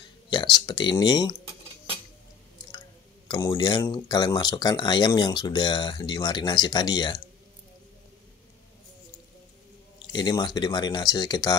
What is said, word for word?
Ya, seperti ini. Kemudian kalian masukkan ayam yang sudah dimarinasi tadi ya. Ini masih dimarinasi sekitar